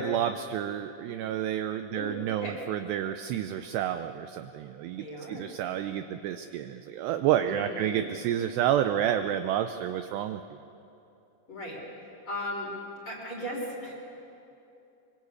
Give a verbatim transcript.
Lobster, you know, they're they're known for their Caesar salad or something, you know, you get the Caesar salad, you get the biscuit, and it's like, "Uh, what, you're not gonna get the Caesar salad or at Red Lobster, what's wrong with you?"